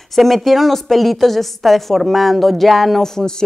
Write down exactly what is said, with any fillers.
Se metieron los pelitos, ya se está deformando, ya no funciona.